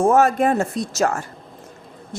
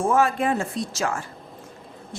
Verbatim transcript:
दो आ गया, नफ़ी चार।